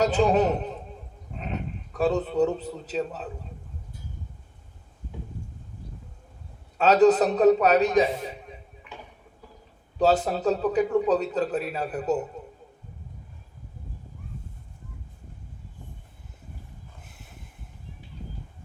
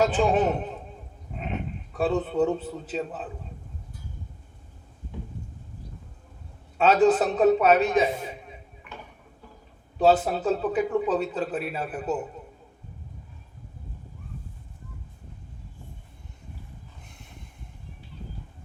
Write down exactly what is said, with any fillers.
છો હું ખરું સ્વરૂપ શું છે મારું? આ જો સંકલ્પ આવી જાય તો આ સંકલ્પ કેટલું પવિત્ર કરી નાખે કહો.